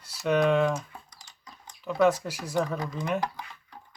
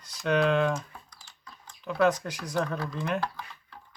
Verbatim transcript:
să topească și zahărul bine.